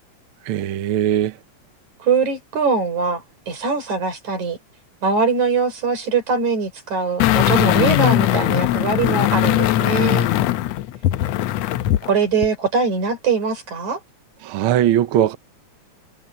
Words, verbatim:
へえ。クーリック音は餌を探したり、周りの様子を知るために使う音のレーダーみたいな役割もあるんですね。これで答えになっていますか？はい、よくわか